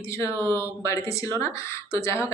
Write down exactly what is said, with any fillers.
কিছু বাড়িতে ছিল না। তো যাই হোক